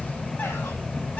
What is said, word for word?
(no speech)